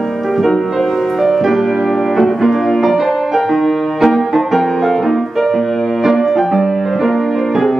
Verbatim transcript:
(no speech)